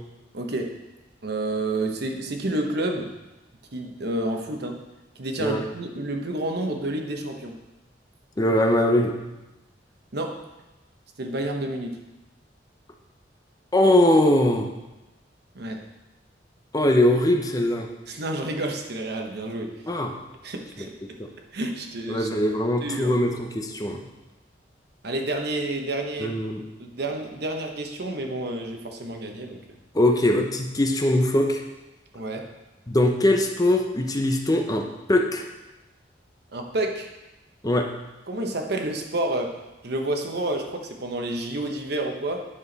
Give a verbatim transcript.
Ok. Euh, c'est qui le club qui, euh, en foot, hein, qui détient Ouais. le, le plus grand nombre de Ligue des Champions? Le Real Madrid. Non, c'était le Bayern de Munich. Oh! Ouais. Oh, elle est horrible celle-là. Non, je rigole, c'était le Real, bien joué. Ah! Je t'ai- Ouais, j'allais vraiment je t'ai eu, tout hein. remettre en question là. Allez, dernier, dernier, Hum, dernière, dernière question, mais bon, euh, j'ai forcément gagné, donc. Ok, bah, petite question loufoque. euh, Ouais. Dans quel sport utilise-t-on un puck? Un puck. Ouais. Comment il s'appelle le sport? euh, Je le vois souvent, euh, je crois que c'est pendant les J O d'hiver ou quoi.